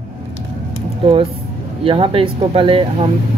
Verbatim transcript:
तो यहाँ पे इसको पहले हम